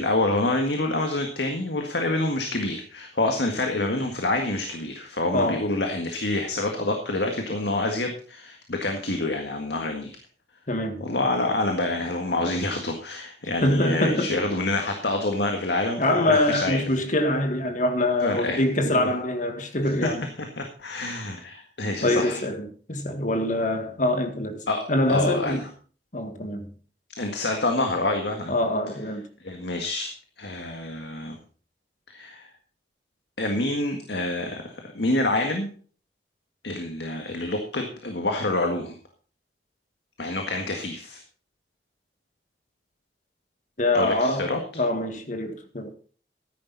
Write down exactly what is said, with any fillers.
الأول هو نهر النيل والأمازون التاني، والفرق بينهم مش كبير، هو أصلًا الفرق ما بينهم في العادي مش كبير، فهُم آه. بيقولوا لأ، إن في حسابات أدق دلوقتي بتقول إن هو أزيد بكام كيلو يعني عن نهر النيل. تمام. والله أعلى أعلم بقى، يعني هل هُم عاوزين ياخدوا يعني مش هياخدوا مننا حتى أطول نهر في العالم، يا عم فمش مش عارف. مشكلة عادي يعني، وإحنا فرق واخدين كأس العالم ليه مش هتفرق يعني. ماشي طيب صح. اسأل، اسأل والّا آه أنت اللي هتسأل، آه، أنا اللي آه أنا. هاسأل؟ آه تمام. أنت سألت عن نهر آه يبقى أنا. آه، آه يبقى أنت. آآ ماشي. آآ آآ مين آآ مين العالم ال اللي لُقِّب ببحر العلوم؟ مع إنه كان كثيف. ده أقول لك عربي؟ اختيارات؟ آه ماشي، يا ريت اختيارات.